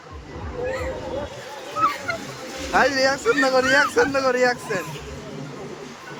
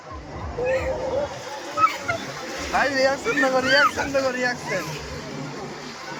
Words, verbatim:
ভাই রিয়াকশন দেখো, রিয়াকশন দেখো, রিয়াকশন।